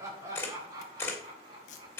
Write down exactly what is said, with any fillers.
(no speech)